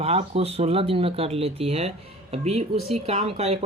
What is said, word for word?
भाग को सोलह दिन में कर लेती है, बी उसी काम का एक